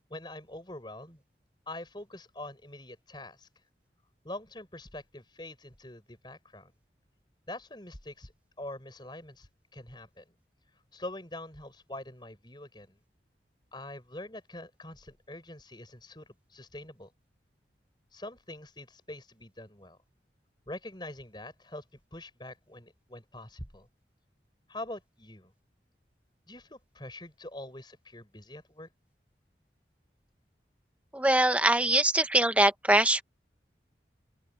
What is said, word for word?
When I'm overwhelmed, I focus on immediate tasks. Long-term perspective fades into the background. That's when mistakes or misalignments can happen. Slowing down helps widen my view again. I've learned that co- constant urgency isn't suit- sustainable. Some things need space to be done well. Recognizing that helps me push back when it, when possible. How about you? Do you feel pressured to always appear busy at work? Well, I used to feel that pressure